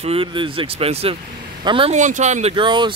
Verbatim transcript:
Food is expensive. I remember one time the girl was